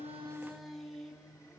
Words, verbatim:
(no speech)